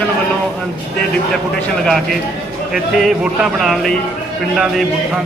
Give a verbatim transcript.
ਵੱਲੋਂ ਦੇ ਡੈਪੂਟੇਸ਼ਨ ਲਗਾ ਕੇ ਇੱਥੇ ਵੋਟਾਂ ਬਣਾਉਣ ਲਈ ਪਿੰਡਾਂ ਦੇ ਬੂਥਾਂ